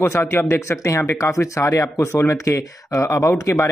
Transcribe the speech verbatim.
साथियों आप देख सकते हैं यहाँ पे काफी सारे आपको सोलमेट के अबाउट के बारे